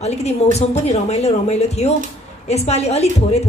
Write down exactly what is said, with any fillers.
अलिकति मौसम पनि रमाइलो रमाइलो थियो। यसपालि अलि थोरै